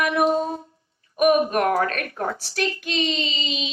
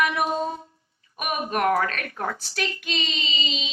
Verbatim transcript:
Oh God, it got sticky.